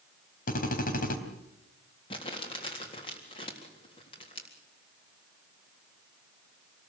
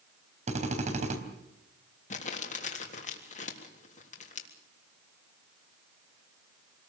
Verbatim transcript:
(no speech)